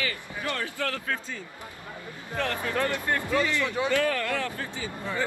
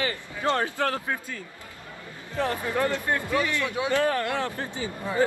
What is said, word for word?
Hey, George, throw the fifteen. Throw the fifteen. Throw the fifteen. Throw this one, George. Yeah, yeah, fifteen. All right.